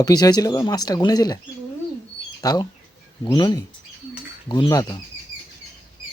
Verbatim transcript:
piece হয়েছিল গো মাছটা গুনেছিলে তাও গুনোনি গুনবা তো